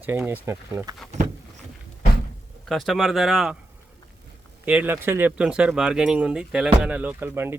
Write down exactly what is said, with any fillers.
Change చేసినట్టున్నాం. Customer ధర ఏడు లక్షలు చెప్తుంది సార్, బార్గెనింగ్ ఉంది. తెలంగాణ లోకల్ బండి,